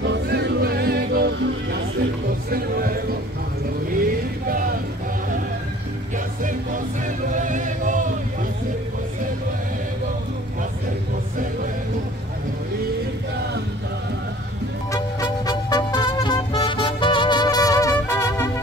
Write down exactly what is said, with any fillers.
José luego, y acercóse luego al oír cantar. Y acercóse luego, y acercóse luego, acercóse luego al oír cantar.